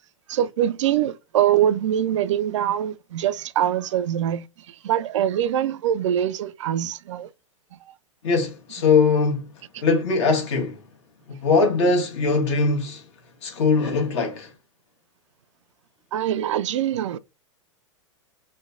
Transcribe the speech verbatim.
So quitting uh, would mean letting down just ourselves, right? But everyone who believes in us, right? Yes, so let me ask you, what does your dreams school look like? I imagine uh,